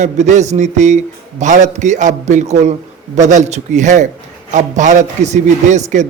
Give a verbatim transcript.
विदेश नीति भारत की अब बिल्कुल बदल चुकी है। अब भारत किसी भी देश के